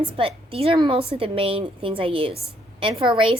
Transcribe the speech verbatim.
but these are mostly the main things I use. And for erase